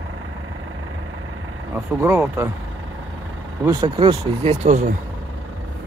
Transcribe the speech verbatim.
А сугробов-то выше крыши, здесь тоже